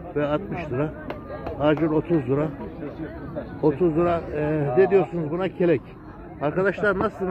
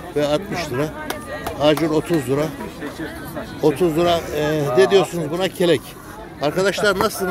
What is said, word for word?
ve altmış lira. Acur otuz lira. otuz lira. E, ne diyorsunuz buna? Kelek. Arkadaşlar nasılsınız?